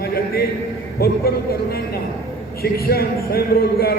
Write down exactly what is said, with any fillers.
समाजातील उत्तम तरुणांना शिक्षण, स्वयंरोजगार